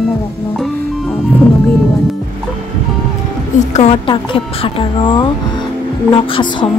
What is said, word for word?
narakno phunogiri wani iko takke phataro lokha som